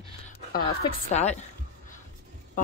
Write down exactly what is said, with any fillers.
uh, fix that.